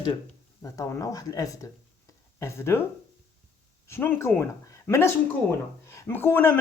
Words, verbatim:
دو نعطيونا واحد الاف دو. اف دو شنو مكونه؟ مناش مكونه؟ مكونه من